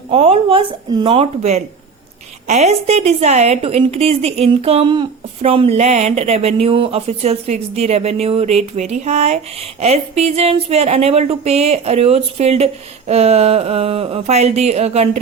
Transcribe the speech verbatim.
all was not well. As they desired to increase the income from land, revenue officials fixed the revenue rate very high. As peasants were unable to pay, roads filled, uh, uh, filed the uh, country